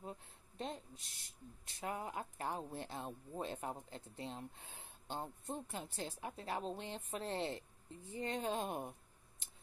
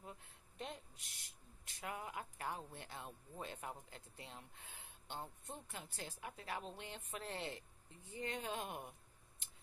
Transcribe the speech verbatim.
That child, I think I would win an award if I was at the damn um, food contest. I think I would win for that. Yeah.